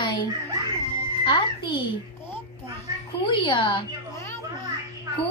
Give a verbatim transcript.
आरती खुया